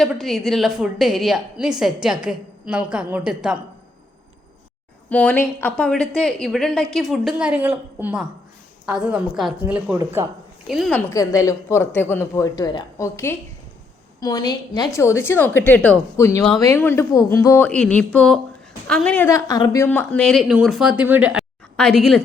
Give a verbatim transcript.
ഇഷ്ടപ്പെട്ട രീതിയിലുള്ള food area നീ സെറ്റാക്ക്, നമുക്ക് അങ്ങോട്ട് എത്താം. മോനെ, അപ്പം അവിടുത്തെ ഇവിടെ ഉണ്ടാക്കിയ ഫുഡും കാര്യങ്ങളും ഉമ്മ അത് നമുക്ക് ആർക്കെങ്കിലും കൊടുക്കാം. ഇന്ന് നമുക്ക് എന്തായാലും പുറത്തേക്കൊന്ന് പോയിട്ട് വരാം. ഓക്കെ മോനെ, ഞാൻ ചോദിച്ചു നോക്കട്ടെ കേട്ടോ. കുഞ്ഞുവാവയും കൊണ്ട് പോകുമ്പോൾ ഇനിയിപ്പോൾ അങ്ങനെ അതാ അറബിയമ്മ നേരെ നൂർ ഫാത്തിമയുടെ അരികിലെത്തി.